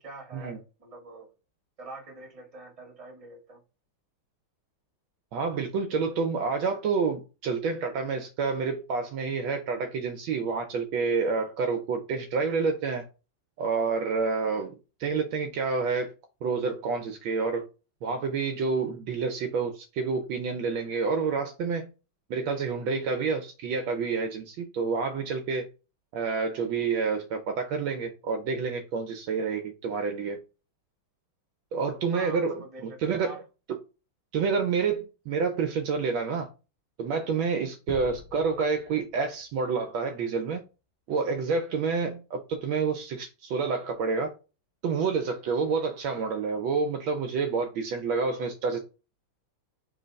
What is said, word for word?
क्या है, हम्म। मतलब चला के देख लेते हैं, टेस्ट ड्राइव ले लेते हैं। हाँ बिल्कुल, चलो तुम आ जाओ तो चलते हैं टाटा में। इसका मेरे पास में ही है टाटा की एजेंसी, वहां चल के अ, कर को टेस्ट ड्राइव ले लेते हैं। और अ, देख लेते हैं कि क्या है प्रोज और कॉन्स इसके। और वहां पे भी जो डीलरशिप है उसके भी ओपिनियन ले लेंगे। और वो रास्ते में मेरे ख्याल से हुंडई का भी है, किया का भी है एजेंसी, तो वहां भी चल के अ, जो भी है उसका पता कर लेंगे और देख लेंगे कौन सी सही रहेगी तुम्हारे लिए। और तुम्हें हाँ, अगर सब देख लेते तुम्हें हैं। अगर और तु, तुम्हें अगर मेरे मेरा प्रेफरेंस अगर लेना है ना, तो मैं तुम्हें इस कर्व का एक कोई एस मॉडल आता है डीजल में, वो एग्जैक्ट तुम्हें, अब तो तुम्हें वो सिक्स सोलह लाख का पड़ेगा। तुम वो ले सकते हो, वो बहुत अच्छा मॉडल है वो, मतलब मुझे बहुत डिसेंट लगा उसमें इस तरह से।